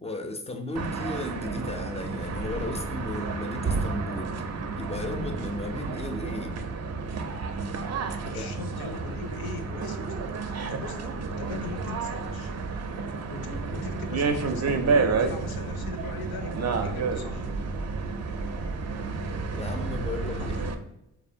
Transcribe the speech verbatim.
واسطنبول دي جديدة عليا، يعني هو لو اسمه مدينة اسطنبول يبقى يربط بين ما بين ايه وايه؟ معرفش انت بتقولي بايه كويس. بص انت راجل بتنساش وتكتب. You ain't from Green Bay, right? Nah, good. يا عم بقول لك ايه؟